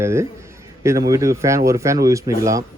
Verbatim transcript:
இது நம்ம வீட்டுக்கு ஃபேன் ஒரு ஃபேன் யூஸ் பண்ணிக்கலாம்.